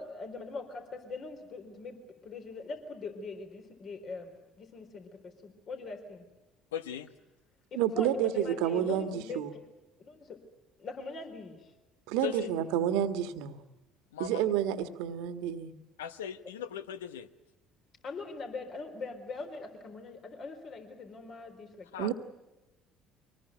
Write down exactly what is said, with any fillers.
عندما نجمعوا كات كات they're going to, to make potatoes. Let's put the the the the um this instead the pepper soup. What do you guys think? What is? No, pullet dish is a Cambodian dish. The Cambodian dish. Pullet dish is a Cambodian dish, no. Is it everyone that is Cambodian? I say you know pullet dish. I'm not in the bed. I don't. I don't like the Cambodian. I don't, I don't feel like it's just a normal dish like that.